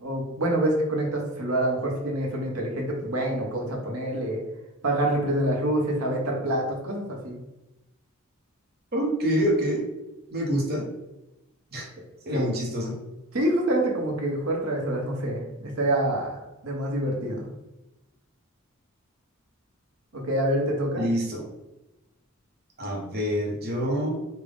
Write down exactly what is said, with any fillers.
O bueno, ves que conectas tu celular, a lo mejor si tiene sonido inteligente, pues bueno, cosa ponerle, pagarle el precio de las luces, aventar platos, cosas así. Ok, ok. Me gusta. Sería muy Sí, chistoso. sí, justamente como que jugar travesuras, no sé, estaría de más divertido. Ok, a ver, te toca. Listo. A ver, yo.